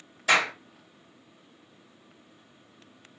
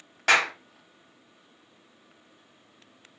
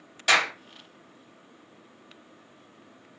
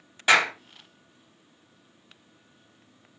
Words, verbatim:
(no speech)